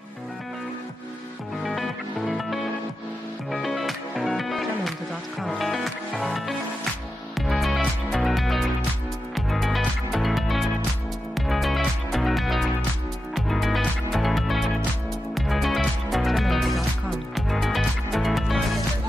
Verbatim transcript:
Fremondo dot com